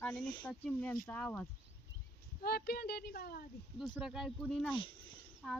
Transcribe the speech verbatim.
आणि नुसता चिमण्यांचा आवाज. पेंड्यानी बाळा आधी दुसरं काय कुणी नाही.